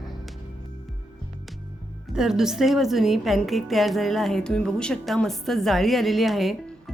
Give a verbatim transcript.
तर दुसऱ्याही बाजूनी पॅनकेक तयार झालेला आहे. तुम्ही बघू शकता मस्त जाळी आलेली आहे